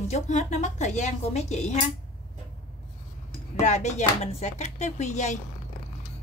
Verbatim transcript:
chút hết, nó mất thời gian của mấy chị ha. Rồi bây giờ mình sẽ cắt cái khuy dây.